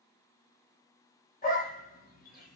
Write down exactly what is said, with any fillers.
(no speech)